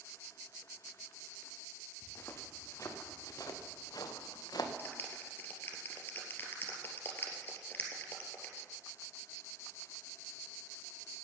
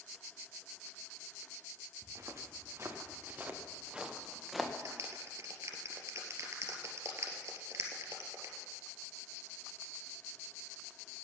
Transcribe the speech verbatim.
(no speech)